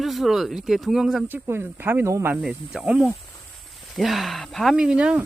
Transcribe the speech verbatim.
주스로 이렇게 동영상 찍고 있는 밤이 너무 많네 진짜. 어머, 야 밤이 그냥